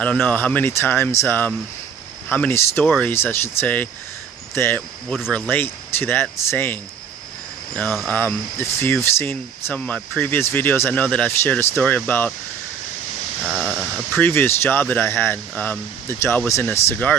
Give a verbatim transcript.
I don't know how many times, um, how many stories I should say, that would relate to that saying. You know, um, if you've seen some of my previous videos, I know that I've shared a story about uh, a previous job that I had. Um, the job was in a cigar